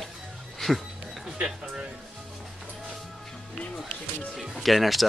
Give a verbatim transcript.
Yeah, right. Getting our stuff.